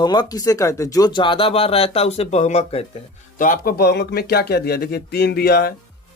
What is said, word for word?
बहुमक किसे कहते हैं? जो ज्यादा बार रहता है उसे बहुमक कहते हैं। तो आपको बहुमक में क्या क्या दिया, देखिए तीन दिया है,